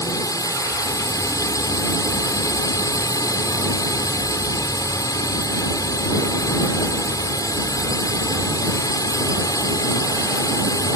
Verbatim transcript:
(no speech)